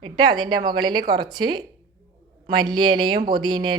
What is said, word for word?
ഇട്ട് അതിൻ്റെ മുകളിൽ കുറച്ച് മല്ലിയിലയും പുതിനയിലയും